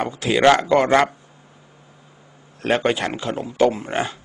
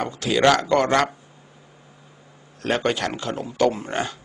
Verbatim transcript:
พวกเถระก็รับแล้วก็ฉันขนมต้มนะ